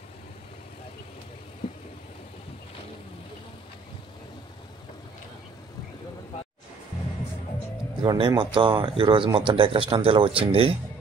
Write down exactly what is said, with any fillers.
ఇదిగోండి మొత్తం ఈరోజు మొత్తం డెకరేషన్ అంతా ఇలా వచ్చింది.